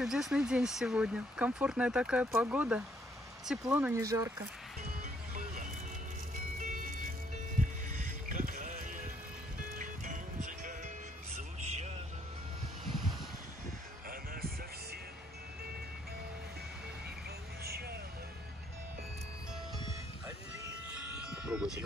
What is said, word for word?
Чудесный день сегодня. Комфортная такая погода. Тепло, но не жарко. Попробуйте.